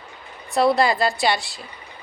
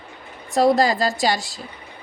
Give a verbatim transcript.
चौदा हजार चारशे